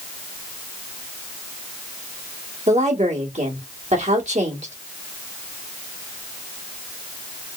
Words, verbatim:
The library again, but how changed.